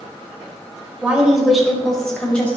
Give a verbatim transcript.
Why these wish impulses come just